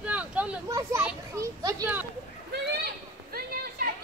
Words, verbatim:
Comme moi, j'ai appris.